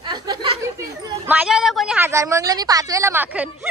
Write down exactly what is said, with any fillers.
माझ्यावर कोणी हजार मागलं मी पाच वेळेला माखन.